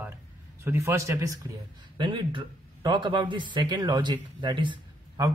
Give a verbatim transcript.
R. So the first step is clear. When we talk about the second logic, that is